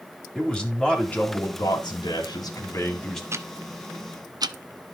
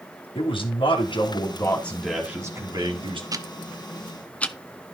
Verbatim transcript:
It was not a jumble of dots and dashes conveying these